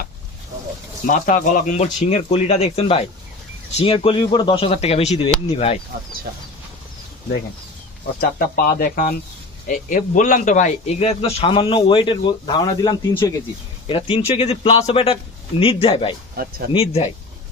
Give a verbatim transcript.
মাথা গলা কম্বল সিংহের কলিটা দেখছেন ভাই, সিংহের কলির উপরে দশ হাজার টাকা বেশি দেবে এমনি ভাই। আচ্ছা দেখেন ওর চারটা পা দেখান, বললাম তো ভাই এগুলো তো সামান্য ওয়েটের ধারণা দিলাম তিনশো কেজি, এটা তিনশো কেজি প্লাস হবে, এটা নির্ধায় ভাই। আচ্ছা নির্ধায়